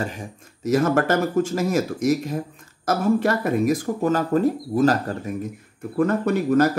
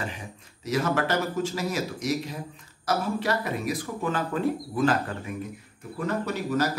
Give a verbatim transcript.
है, तो यहाँ बटा में कुछ नहीं है तो एक है। अब हम क्या करेंगे, इसको कोना कोनी गुना कर देंगे। तो कोना कोनी गुना